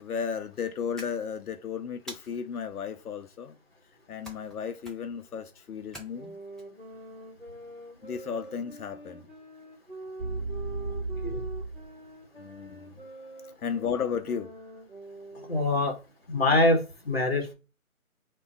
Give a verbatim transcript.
where they told uh, they told me to feed my wife also, and my wife even first feeded me. These all things happen. Okay. Mm. And what about you? Uh, my f- marriage